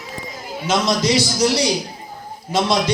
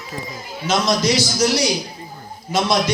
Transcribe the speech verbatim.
ನಮ್ಮ ದೇಶದಲ್ಲಿ ನಮ್ಮ